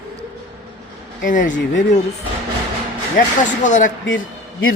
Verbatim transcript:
enerjiyi veriyoruz. Yaklaşık olarak bir